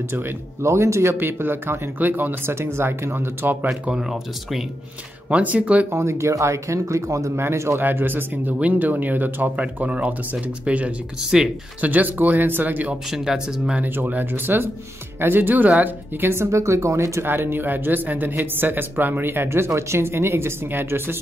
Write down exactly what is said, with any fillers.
To do it, log into your PayPal account and click on the settings icon on the top right corner of the screen. Once you click on the gear icon, click on the manage all addresses in the window near the top right corner of the settings page, as you could see. So just go ahead and select the option that says manage all addresses. As you do that, you can simply click on it to add a new address and then hit set as primary address or change any existing addresses